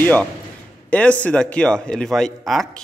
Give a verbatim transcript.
E ó, esse daqui, ó, ele vai aqui